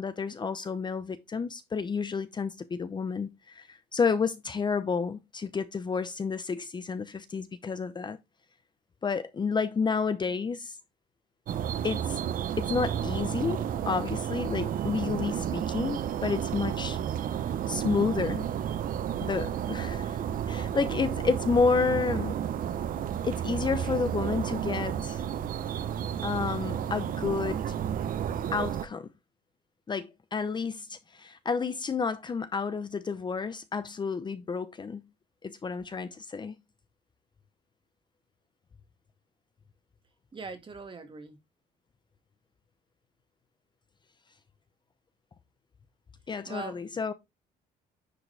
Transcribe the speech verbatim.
that there's also male victims, but it usually tends to be the woman. So it was terrible to get divorced in the sixties and the fifties because of that. But like nowadays, it's it's not easy, obviously, like legally speaking, but it's much smoother. The like it's it's more it's easier for the woman to get um a good outcome, like at least at least to not come out of the divorce absolutely broken. It's what I'm trying to say. Yeah, I totally agree. Yeah, Well, totally. So